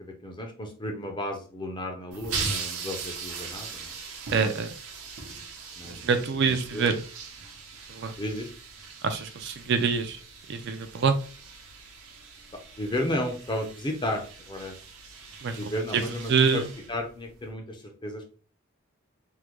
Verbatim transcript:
daqui a uns anos, construir uma base lunar na Lua, que não desobjetiva nada. É, é. Não é? Tu ias viver para lá? Diz, diz. Achas que conseguirias ir viver para lá? Pá, viver não, gostava de visitar. Agora, Mas, viver não, mas de... para visitar tinha que ter muitas certezas